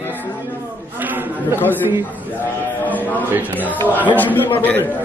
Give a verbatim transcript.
Your cousin? Where'd you meet my brother?